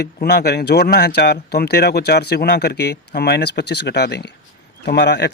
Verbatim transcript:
गुना करेंगे, जोड़ना है चार, तो हम तेरह को चार से गुना करके हम माइनस पच्चीस घटा देंगे, तो हमारा